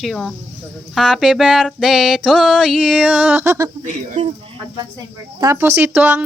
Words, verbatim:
Happy birthday to you. Tapos ito ang